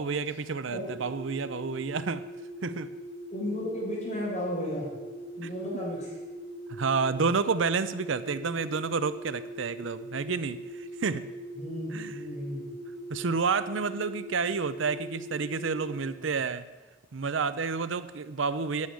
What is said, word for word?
भैया के पीछे पड़ा रहता है, बाबू भैया बाबू भैया। तुम दोनों के बीच में है बाबू भैया, दोनों का मिक्स। हाँ, दोनों को बैलेंस भी करते हैं एकदम, एक दोनों को रोक के रखते हैं एकदम, है कि नहीं? हम्म, हम्म, तो शुरुआत में मतलब कि क्या ही होता है कि किस तरीके से लोग मिलते हैं, मजा आता है वो तो। बाबू भैया